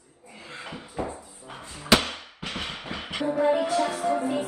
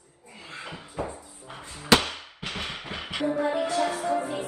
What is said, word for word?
Nobody checks for me.